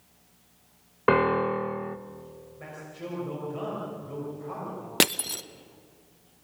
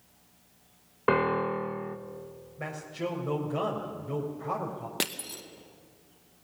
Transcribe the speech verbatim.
Master Joe, no gun, no protocol.